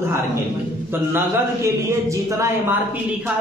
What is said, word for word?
उधार के लिए, तो नगद के लिए जितना एमआरपी लिखा